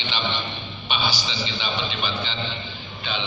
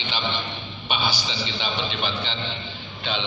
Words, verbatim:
kita bahas dan kita perdebatkan dalam